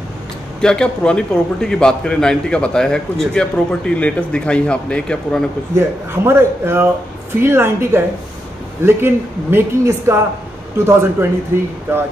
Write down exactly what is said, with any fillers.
क्या क्या पुरानी प्रॉपर्टी की बात करें, नाइन्टी का बताया है कुछ, क्या प्रॉपर्टी लेटेस्ट दिखाई है आपने, क्या पुराना कुछ? ये हमारे फील नाइन्टी का है, लेकिन मेकिंग इसका टू थाउजेंड ट्वेंटी थ्री का